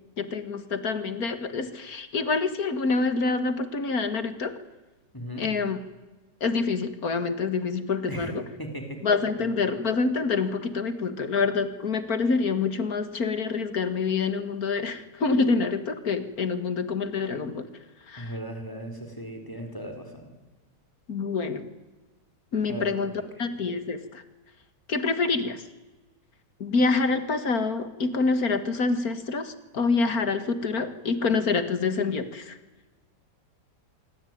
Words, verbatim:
que te gusta también. De- es- igual y si alguna vez le das la oportunidad a Naruto, Ujú. em, es difícil, obviamente es difícil porque es largo. Vas a entender, vas a entender un poquito mi punto. La verdad, me parecería mucho más chévere arriesgar mi vida en un mundo de, como el de Naruto que en un mundo como el de Dragon Ball. Es verdad, es verdad, eso sí, tienes toda la razón. Bueno, mi A ver, te pregunta toca. para ti es esta. ¿Qué preferirías? ¿Viajar al pasado y conocer a tus ancestros o viajar al futuro y conocer a tus descendientes?